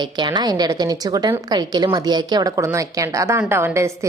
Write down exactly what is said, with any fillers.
ാണ് അതിൻ്റെ ഇടയ്ക്ക് നിച്ചുകുട്ടൻ കഴിക്കൽ മതിയാക്കി അവിടെ കൊണ്ടുവന്ന് വെക്കാണ്ട്. അതാണ് അവൻ്റെ സ്ഥിതി.